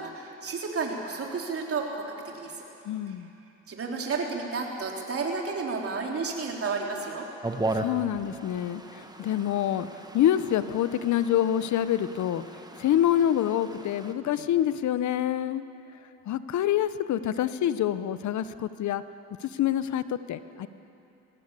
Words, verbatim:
静かに補足すると効果的です。うん、自分も調べてみたと伝えるだけでも周りの意識が変わりますよ。Hot そう water. なんですね。でもニュースや公的な情報を調べると専門用語が多くて難しいんですよね。わかりやすく正しい情報を探すコツやおすすめのサイトってあ